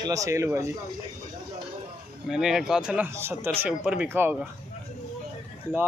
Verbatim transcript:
चला सेल हुआ जी। मैंने कहा था ना सत्तर से ऊपर बिका होगा।